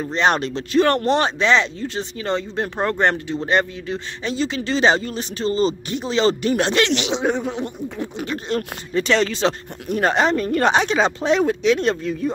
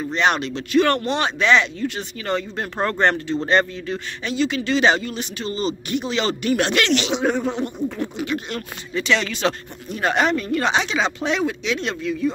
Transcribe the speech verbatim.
reality, but you don't want that. You just, you know, you've been programmed to do whatever you do, and you can do that. You listen to a little giggly old demon to tell you so. You know, I mean, you know, I cannot play with any of you. You